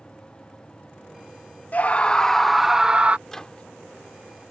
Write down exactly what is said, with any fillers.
(no speech)